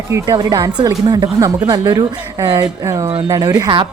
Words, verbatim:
ആക്കിയിട്ട് അവർ ഡാൻസ് കളിക്കുന്നത് കണ്ടപ്പോൾ നമുക്ക് നല്ലൊരു എന്താണ് ഒരു ഹാപ്പി